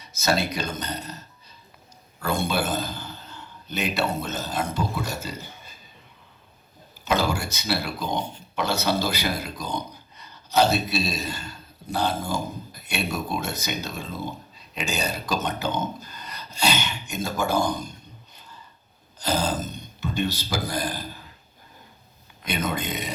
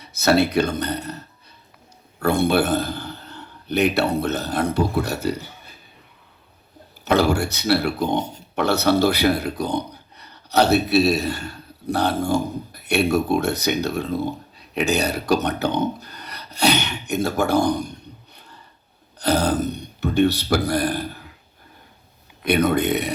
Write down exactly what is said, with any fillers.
சனிக்கிழமை ரொம்ப லேட்டாக அவங்கள அனுப்பக்கூடாது. பல பிரச்சனை இருக்கும், பல சந்தோஷம் இருக்கும். அதுக்கு நானும் எங்கள் கூட சேர்ந்தவர்களும் இடையாக இருக்க மாட்டோம். இந்த படம் ப்ரொடியூஸ் பண்ண என்னுடைய